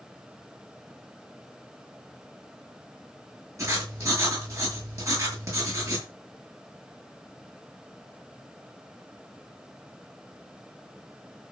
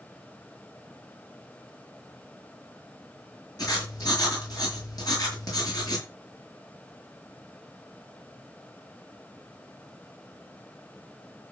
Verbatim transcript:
(no speech)